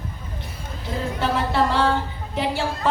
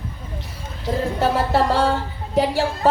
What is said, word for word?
Pertama-tama dan yang